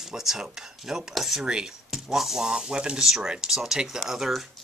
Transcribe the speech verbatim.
let's hope. Nope, a three. Wah wah, weapon destroyed. So I'll take the other